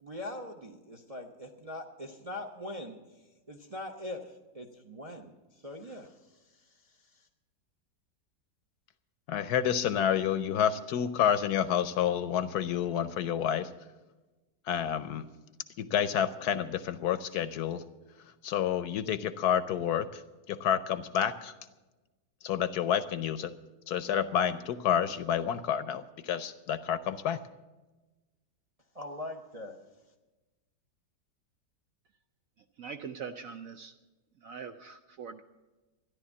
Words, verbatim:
reality. It's like, it's not, it's not when. It's not if, it's when. So yeah. I heard this scenario. You have two cars in your household, one for you, one for your wife. Um, you guys have kind of different work schedule. So you take your car to work, your car comes back so that your wife can use it. So instead of buying two cars, you buy one car now because that car comes back. I like that. And I can touch on this. I have Ford